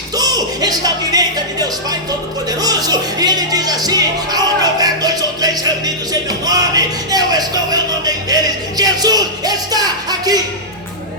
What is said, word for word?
Tu está à direita de Deus Pai Todo-Poderoso, e Ele diz assim: aonde houver dois ou três reunidos em meu nome, eu estou eu no meio deles. Jesus está aqui.